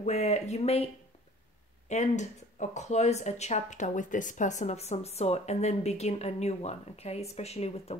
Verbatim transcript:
where you may end or close a chapter with this person of some sort and then begin a new one, okay? Especially with the